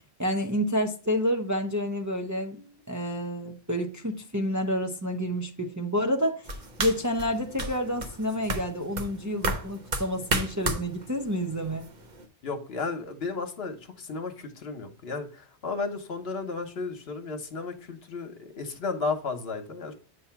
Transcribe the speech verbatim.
Yani Interstellar bence hani böyle e, böyle kült filmler arasına girmiş bir film. Bu arada geçenlerde tekrardan sinemaya geldi. onuncu yıl yapımı kutlamasının şerefine gittiniz mi izlemeye? Yok yani benim aslında çok sinema kültürüm yok. Yani ama bence son dönemde ben şöyle düşünüyorum. Yani sinema kültürü eskiden daha fazlaydı. Yani